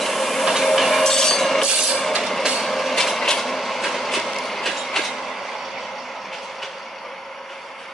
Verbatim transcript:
(no speech)